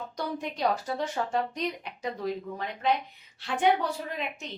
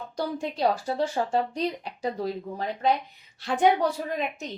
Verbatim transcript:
সপ্তম থেকে অষ্টাদশ শতাব্দীর একটা দৈর্ঘ্য, মানে প্রায় হাজার বছরের একটা